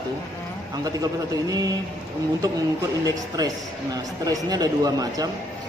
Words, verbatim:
Angka tiga puluh satu ini untuk mengukur indeks stres. Nah, stresnya ada dua macam.